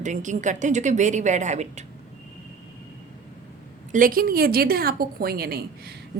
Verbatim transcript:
Drinking करते हैं, जो कि वेरी बैड हैबिट। लेकिन ये जिद है, आपको खोएंगे नहीं।